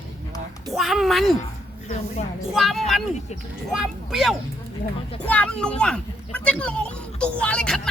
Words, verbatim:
ความมันความมันความเปรี้ยวความนัวมันจะลงตัวเลยขนาด